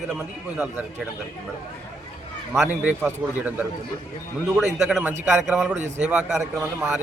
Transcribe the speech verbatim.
వేల మందికి భోజనాలు చేయడం జరుగుతుంది మేడం. మార్నింగ్ బ్రేక్ఫాస్ట్ కూడా చేయడం జరుగుతుంది. ముందు కూడా ఇంతకంటే మంచి కార్యక్రమాలు కూడా సేవా కార్యక్రమాలు మా